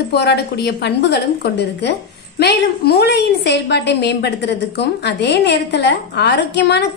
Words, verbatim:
போராடக்கூடிய பண்புகளும் கொண்டிருக்கு. மேலும் மூளையின் செயல்பாட்டை மேம்படுத்துறதுக்கும் அதே நேரத்துல ஆரோக்கியமான